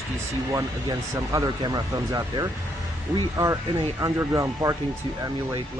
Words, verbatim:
H T C One against some other camera phones out there. We are in a underground parking to emulate